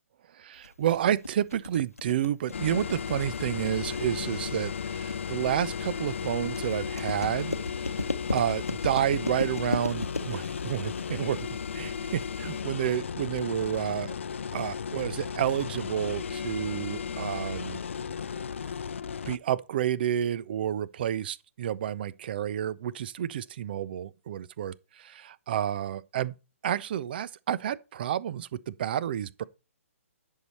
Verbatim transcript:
Well, I typically do, but you know what the funny thing is, is is that the last couple of phones that I've had, uh, died right around when they were when they when they were, uh, uh, what is it, eligible to, um be upgraded or replaced, you know, by my carrier, which is which is T-Mobile for what it's worth. Uh, and actually the last I've had problems with the batteries bur